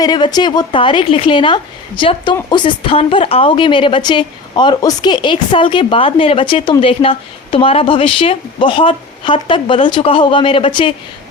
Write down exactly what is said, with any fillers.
मेरे बच्चे वो तारीख लिख लेना जब तुम उस स्थान पर आओगे मेरे बच्चे, और उसके एक साल के बाद मेरे बच्चे तुम देखना तुम्हारा भविष्य बहुत हद तक बदल चुका होगा मेरे बच्चे।